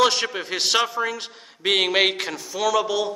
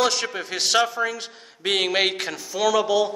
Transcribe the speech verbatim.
fellowship of his sufferings, being made conformable